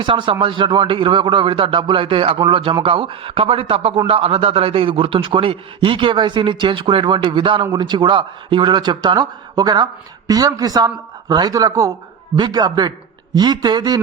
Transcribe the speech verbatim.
సంబంధించినటువంటి ఇరవై ఒకటో విడత డబ్బులు అయితే అకౌంట్లో జమ కావు. కాబట్టి తప్పకుండా అన్నదాతలు అయితే ఇది గుర్తుంచుకొని ఈ కేవైసీని చేయించుకునేటువంటి విధానం గురించి కూడా ఈ వీడియోలో చెప్తాను. ఓకేనా. పిఎం కిసాన్ రైతులకు బిగ్ అప్డేట్. ఈ తేదీ